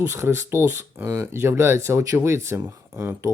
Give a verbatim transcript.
Ісус Христос являється очевидцем того,